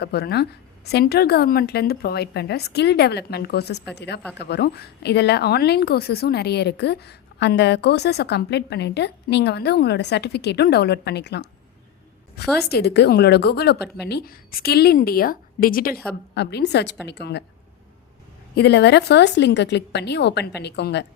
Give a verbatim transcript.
பார்க்க போகிறோன்னா சென்ட்ரல் கவர்மெண்ட்லேருந்து ப்ரொவைட் பண்ணுற ஸ்கில் டெவலப்மெண்ட் கோர்சஸ் பற்றி தான் பார்க்க போகிறோம். இதில் ஆன்லைன் கோர்சஸும் நிறைய இருக்குது. அந்த கோர்சஸை கம்ப்ளீட் பண்ணிவிட்டு நீங்கள் வந்து உங்களோட சர்டிஃபிகேட்டும் டவுன்லோட் பண்ணிக்கலாம். ஃபர்ஸ்ட் இதுக்கு உங்களோட கூகுள் ஓப்பன் பண்ணி ஸ்கில் இண்டியா டிஜிட்டல் ஹப் அப்படின்னு சர்ச் பண்ணிக்கோங்க. இதில் வர ஃபர்ஸ்ட் லிங்கை கிளிக் பண்ணி ஓப்பன் பண்ணிக்கோங்க.